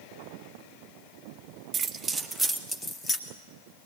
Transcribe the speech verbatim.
(no speech)